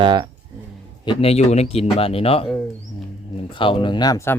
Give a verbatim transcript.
เฮ็ดแนวอยู่แนวกินบ้านนี้เนาะเออหนึ่งข้าวหนึ่งน้ำซ้